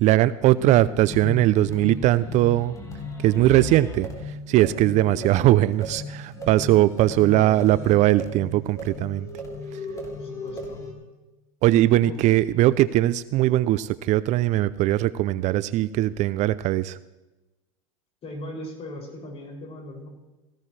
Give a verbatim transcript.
le hagan otra adaptación en el dos mil y tanto, que es muy reciente. Sí, es que es demasiado bueno. Pasó, pasó la, la prueba del tiempo completamente. Oye, y bueno, y que veo que tienes muy buen gusto. ¿Qué otro anime me podrías recomendar así que se te venga a la cabeza? Que hay varios juegos que también es de valor, ¿no?